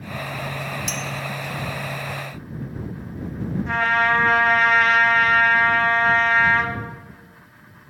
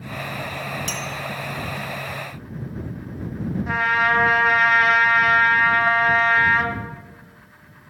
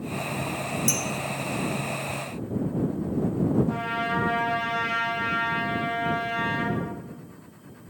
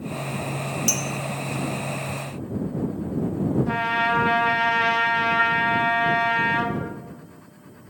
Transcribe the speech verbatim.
(no speech)